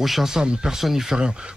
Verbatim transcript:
On chante ensemble, personne n'y fait rien.